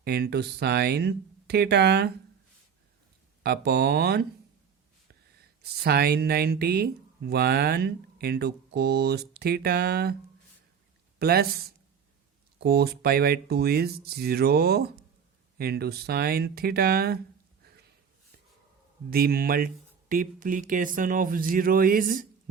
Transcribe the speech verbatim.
into sine theta upon sine ninety, one into cos theta plus cos pi by two is zero into sine theta. The multiplication of zero is